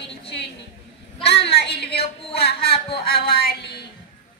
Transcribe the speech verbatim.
nchini kama ilivyokuwa hapo awali.